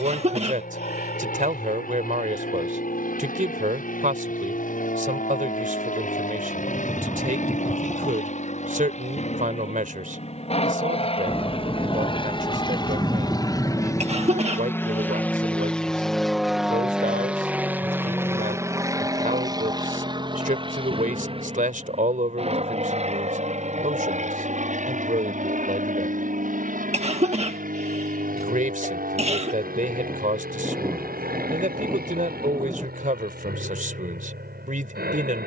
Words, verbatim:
warned Cosette to tell her where Marius was, to give her, possibly, some other useful information, and to take, if he could, certain final measures. He saw the bed, and on the mattress that young man, weak, white with the rocks and lotion, closed eyes, with gaping mouth, and pallid lips, stripped to the waist, slashed all over with crimson wounds, motionless, and brilliantly lighted up. Grave sympathy was that they had caused to swoon, and that people do not always recover from such swoons. Breathe in and